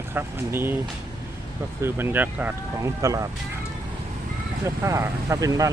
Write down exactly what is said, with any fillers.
ครับอันนี้ก็คือบรรยากาศของตลาดเสื้อผ้าถ้าเป็นบ้าน